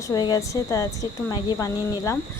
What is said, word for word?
হয়ে গেছে, তাই আজকে একটু ম্যাগি বানিয়ে নিলাম।